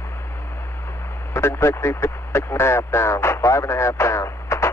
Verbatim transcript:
one sixty, six and a half down, five and a half down.